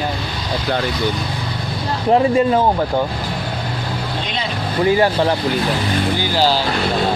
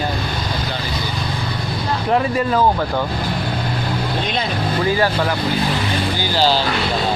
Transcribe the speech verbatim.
O Plaridel. Plaridel na ho ba to? Pulilan. Pulilan pala, Pulilan. Pulilan.